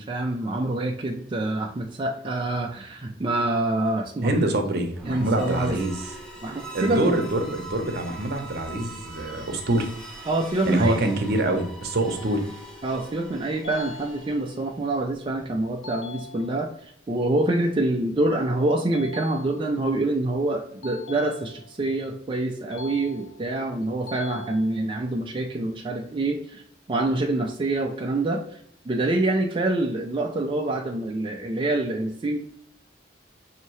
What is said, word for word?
فاهم، عمرو واكد، آه، احمد سقا، ما اسمه هند صبري، هند محمود عبد صبري. العزيز. سيبك الدور من- الدور الدور بتاع محمود عبد العزيز آه، اسطوري. اه سيبك من يعني هو اي كان كبير قوي بس هو اسطوري. اه سيبك من اي فعلا حد فيهم، بس هو محمود عبد العزيز فعلا كان مغطي على الناس كلها. وهو فكره الدور، انا هو اصلا كان بيتكلم عن الدور ده ان هو بيقول ان هو د- درس الشخصيه كويس قوي وبتاع، وان هو فعلا كان يعني عنده مشاكل ومش عارف ايه، وعنده مشاكل نفسيه والكلام ده. بدليل يعني كفايه اللقطه اللي هو بعد ما اللي هي السين